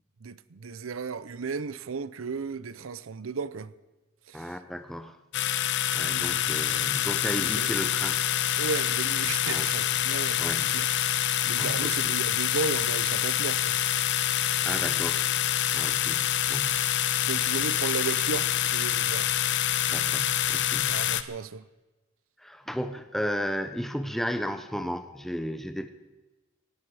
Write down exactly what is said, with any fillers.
des, des erreurs humaines font que des trains se rentrent dedans, quoi. Ah d'accord. Ouais, donc heu, donc à éviter le train. Ouais, vaut mieux éviter le Ouais, train. Ouais, ouais, pas de ouais, souci. Le ouais, cerveau, c'est OK. qu'il y a dedans et encore, il sera pas mort, quoi. Ah d'accord. Ah OK. Bon, Donc il vaut mieux prendre la voiture et voilà, d'accord, OK. faire attention à soi. Bon, heu, il faut que j'y aille là en ce moment. J'ai j'ai des